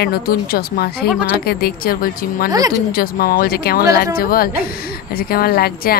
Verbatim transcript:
নতুন চশমা, সেই মাকে দেখছি আর বলছি মা নতুন চশমা। মা বলছে কেমন লাগছে বল, আচ্ছা কেমন লাগছে।